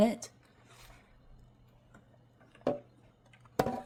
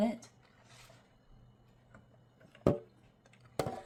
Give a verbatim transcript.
it.